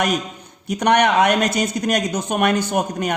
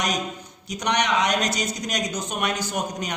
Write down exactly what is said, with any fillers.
आई कितना आया, आई में चेंज कितनी आएगी दो सौ माइनस सौ कितनी